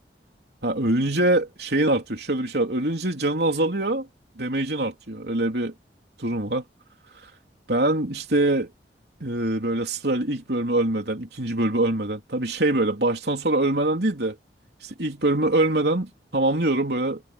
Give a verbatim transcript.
Ha, ölünce şeyin artıyor. Şöyle bir şey var. Ölünce canın azalıyor. Damage'in artıyor. Öyle bir durum var. Ben işte e, böyle sırayla ilk bölümü ölmeden, ikinci bölümü ölmeden. Tabii şey böyle baştan sona ölmeden değil de işte ilk bölümü ölmeden tamamlıyorum böyle.